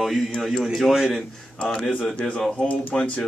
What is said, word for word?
You you know you enjoy it, and uh, there's a there's a whole bunch of